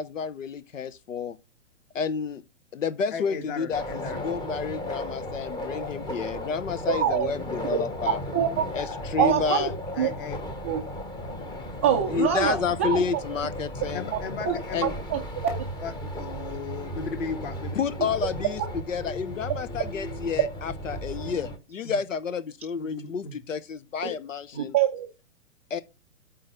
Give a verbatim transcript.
husband really cares for. And the best way to do that is go marry Grandmaster and bring him here. Grandmaster is a web developer, a streamer. Oh, he does affiliate marketing. And put all of these together. If Grandmaster gets here after a year, you guys are going to be so rich, move to Texas, buy a mansion. And